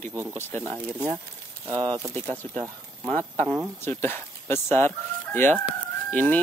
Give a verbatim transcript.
dibungkus, dan akhirnya e, ketika sudah matang, sudah besar ya, ini